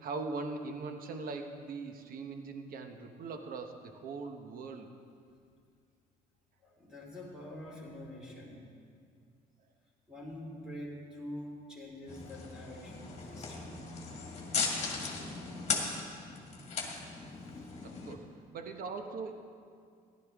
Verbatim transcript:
how one invention like the steam engine can ripple across the whole world. That's the power of innovation. One breakthrough changes the direction of history. Of course, but it also